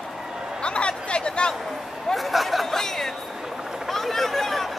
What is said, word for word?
I'm gonna have to take a note. What's the wins?